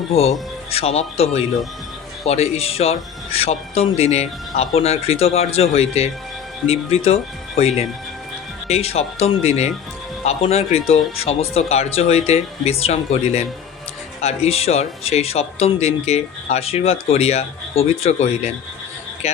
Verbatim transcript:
সমাপ্ত হইল। পরে ঈশ্বর সপ্তম দিনে আপনার কৃতকার্য হইতে নিবৃত্ত হইলেন। এই সপ্তম দিনে আপনার কৃত সমস্ত কার্য হইতে বিশ্রাম করিলেন। আর ঈশ্বর সেই সপ্তম দিনকে আশীর্বাদ করিয়া পবিত্র কহিলেন।